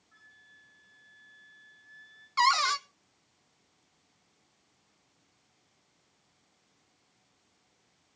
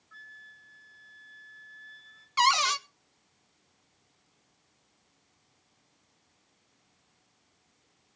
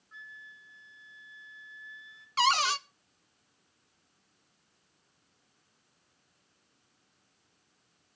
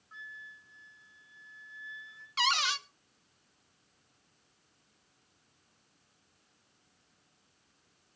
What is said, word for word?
(no speech)